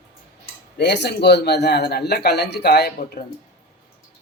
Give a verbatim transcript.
Ration கோதுமை தான், அதை நல்லா களைஞ்சி காய போட்டுருங்க.